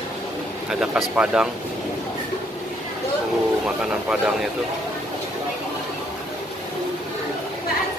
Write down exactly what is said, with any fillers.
Ada khas Padang. Uh, makanan Padangnya tuh.